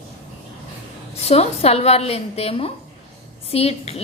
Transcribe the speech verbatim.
so salwar length ఏమో seat